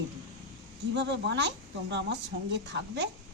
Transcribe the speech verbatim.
কিভাবে বানাই তোমরা আমার সঙ্গে থাকবে।